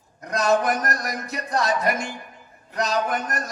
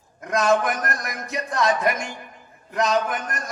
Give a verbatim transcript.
Ravan लंकेचा Dhani Ravan